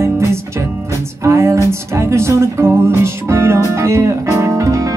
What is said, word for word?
Jetlands Island, staggers on a coldish, we don't care.